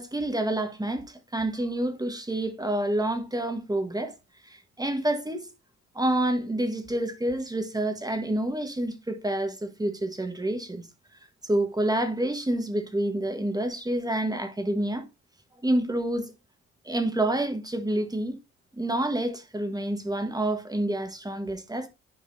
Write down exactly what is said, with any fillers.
Skill development continue to shape uh, long-term progress. Emphasis on digital skills, research, and innovations prepares the future generations. So, collaborations between the industries and academia improves employability. Knowledge remains one of India's strongest assets.